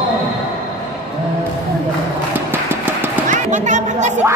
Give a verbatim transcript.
Matapang kasi